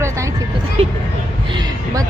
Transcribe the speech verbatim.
અહીંથી પછી બસ